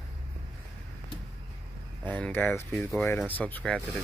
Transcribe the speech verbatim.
And guys, please go ahead and subscribe to the